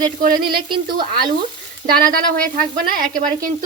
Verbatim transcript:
set করে নিলে কিন্তু আলুর দানা দানা হয়ে থাকবে না, একেবারে কিন্তু